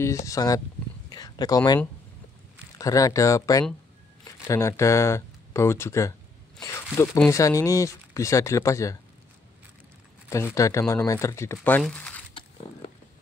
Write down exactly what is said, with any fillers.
Sangat rekomen karena ada pen dan ada baut juga. Untuk pengisian ini bisa dilepas ya, dan sudah ada manometer di depan.